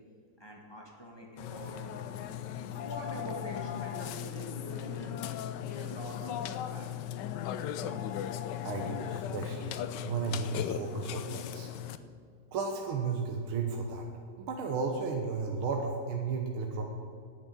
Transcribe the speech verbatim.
and astronomy. Arkadaşlar Bulgaristan. Classical music is great for that, but I also enjoy a lot of ambient electronic